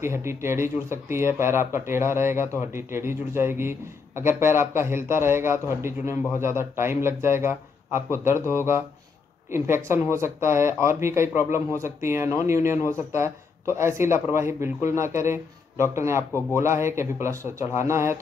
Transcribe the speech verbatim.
हड्डी टेढ़ी जुड़ सकती है। पैर आपका टेढ़ा रहेगा तो हड्डी टेढ़ी जुड़ जाएगी। अगर पैर आपका हिलता रहेगा तो हड्डी जुड़ने में बहुत ज़्यादा टाइम लग जाएगा, आपको दर्द होगा, इन्फेक्शन हो सकता है, और भी कई प्रॉब्लम हो सकती हैं, नॉन यूनियन हो सकता है। तो ऐसी लापरवाही बिल्कुल ना करें। डॉक्टर ने आपको बोला है कि अभी प्लास्टर चढ़ाना है